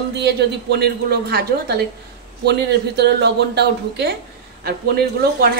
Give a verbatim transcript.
দিয়ে যদি পনিরগুলো ভাজো তাহলে পনিরের ভিতরে লবণটাও ঢুকে আর পনিরগুলো কড়াই